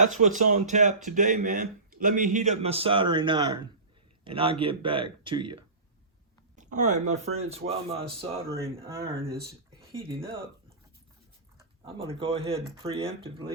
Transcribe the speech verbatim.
That's what's on tap today, man. Let me heat up my soldering iron and I'll get back to you. All right, my friends, while my soldering iron is heating up, I'm going to go ahead and preemptively